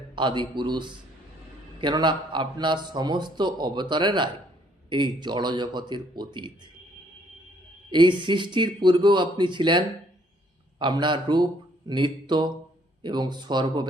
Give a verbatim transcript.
আদি পুরুষ, কেননা আপনার সমস্ত অবতারেরাই এই জড়জগতের অতীত। এই সৃষ্টির পূর্বেও আপনি ছিলেন। আপনার রূপ, নিত্য এবং সর্ব